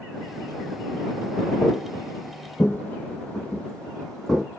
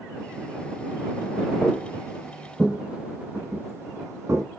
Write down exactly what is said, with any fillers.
(no speech)